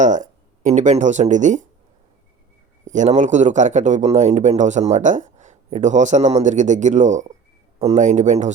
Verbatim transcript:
Independent house అండి. ఇది యనమల కుదురు కరకట్ట వైపు ఉన్న ఇండిపెండెంట్ హౌస్ అనమాట. ఇటు హోసన్న మందిర్కి దగ్గరలో ఉన్న ఇండిపెండెంట్ హౌస్.